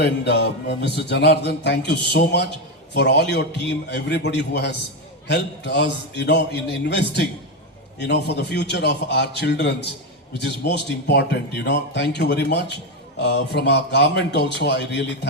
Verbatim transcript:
And uh, Mister Janardhan, thank you so much for all your team, everybody who has helped us, you know, in investing, you know, for the future of our children's, which is most important, you know. Thank you very much. Uh, from our government also, I really thank